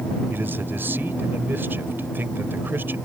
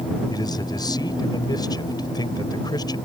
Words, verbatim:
It is a deceit and a mischief to think that the Christian